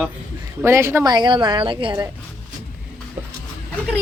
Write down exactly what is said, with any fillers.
മുനേഷിന്റെ ഭയങ്കര നാണക്കാരൻ.